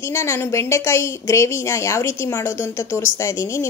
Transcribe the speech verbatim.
ದಿನ ನಾನು ಬೆಂಡೆಕಾಯಿ ಗ್ರೇವಿನ ಯಾವ ರೀತಿ ಮಾಡೋದು ಅಂತ ತೋರಿಸ್ತಾ ಇದ್ದೀನಿ.